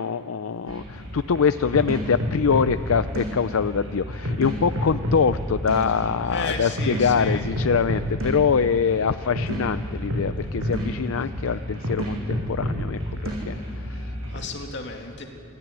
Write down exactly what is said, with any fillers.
Tutto questo ovviamente a priori è, ca- è causato da Dio. È un po' contorto da, da spiegare sinceramente, però è affascinante l'idea perché si avvicina anche al pensiero contemporaneo, ecco perché. Assolutamente.